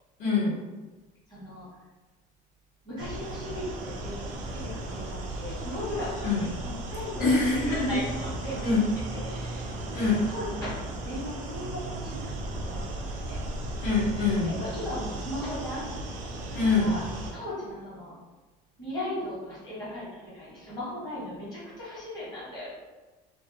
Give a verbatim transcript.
その、昔々デートっていうその手が触れ合ってごふんぐらいお話ししてもう疲れるんですよね、最後の手をうん。触ってて。で、そのうん。当時は電話専用の時代だったんですね。うんうん。で、時はもうスマホじゃだから、うん。当時のその、未来像として描かれた世界にスマホないのめちゃくちゃ不自然なんだよ。